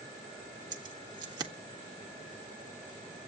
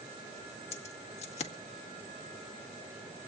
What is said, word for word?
(no speech)